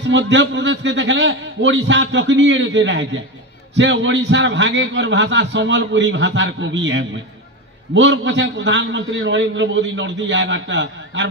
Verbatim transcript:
मध्य प्रदेश के देखले ओडिशा चकनी एड़े रह जाए से ओडिशार भागे कर भाषा सम्बलपुरी भाषार कवि है मोर पछे प्रधानमंत्री नरेंद्र मोदी नर्दी जाए बाटा।